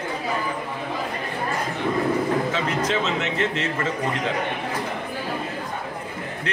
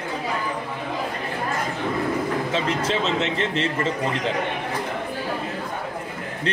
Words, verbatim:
ತಮ್ಮ ಇಚ್ಛೆ ಬಂದಂಗೆ ನೀರು ಬಿಡಕ್ಕೆ ಹೋಗಿದ್ದಾರೆ.